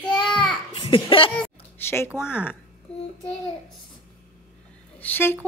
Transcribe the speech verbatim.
Shake what? This. Shake what?